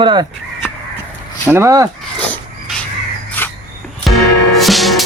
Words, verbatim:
Mana ba?